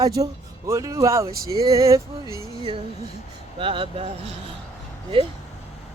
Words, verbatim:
àjò Olúwa ò ṣe é fún mi bàbá.